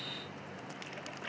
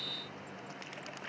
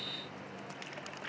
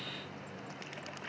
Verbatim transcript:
(no speech)